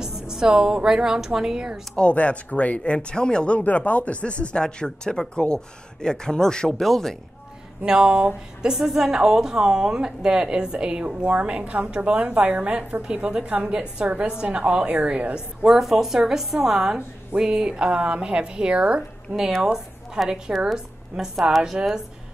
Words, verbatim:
So right around twenty years. Oh, that's great. And tell me a little bit about this. This is not your typical uh, commercial building. No, this is an old home that is a warm and comfortable environment for people to come get serviced in all areas. We're a full-service salon. We um, have hair, nails, pedicures, massages,